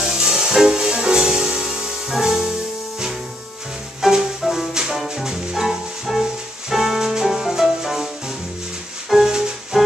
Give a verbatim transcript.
(no speech)